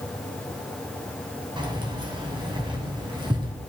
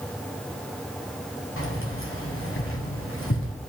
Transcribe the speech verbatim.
(no speech)